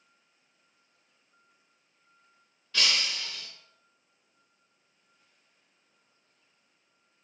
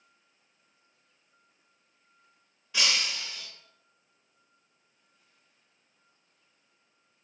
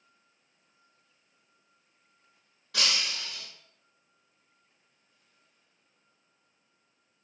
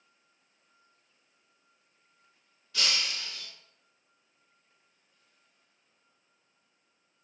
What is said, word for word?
(no speech)